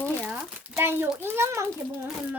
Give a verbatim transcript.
해요. 일단 요 인형만 개봉을 하면